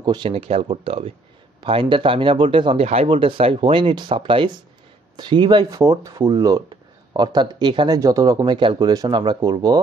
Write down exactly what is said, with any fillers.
কোশ্চেনে খেয়াল করতে হবে। Find the terminal voltage on the high voltage side when it supplies three by fourth full load. অর্থাৎ এখানে যত রকমের ক্যালকুলেশন আমরা করব